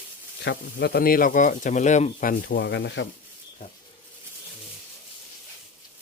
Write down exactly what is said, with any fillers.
ครับแล้วตอนนี้เราก็จะมาเริ่มปั่นถั่วกันนะครับครับ